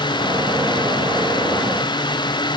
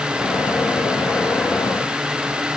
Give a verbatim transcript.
(no speech)